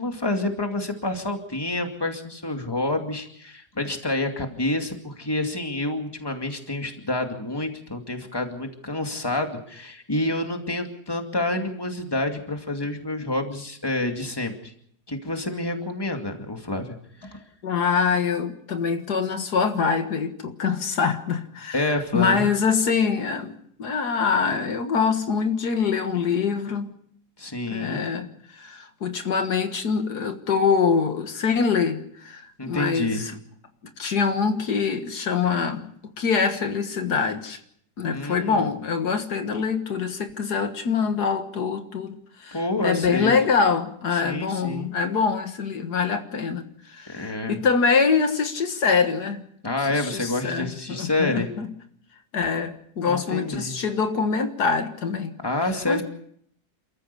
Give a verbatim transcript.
Costuma fazer para você passar o tempo? Quais são os seus hobbies para distrair a cabeça? Porque assim, eu ultimamente tenho estudado muito, então tenho ficado muito cansado e eu não tenho tanta animosidade para fazer os meus hobbies eh, de sempre. O que que você me recomenda, ô Flávia? Ah, eu também tô na sua vibe aí, tô cansada. É, Flávia. Mas assim, ah, eu gosto muito de ler um livro. Sim, É, ultimamente eu tô sem ler, mas entendi. tinha um que chama O que é Felicidade, né? Foi Hum, bom, eu gostei da leitura. Se você quiser, eu te mando o autor, tudo. pô, É bem aceito. legal. Ah, é Sim, bom, sim. é bom esse livro, vale a pena. E É. também assistir série, né? Ah, é? Assistir Você gosta de série. assistir série? É, gosto muito de Entendi. assistir documentário também. Ah, Mas série.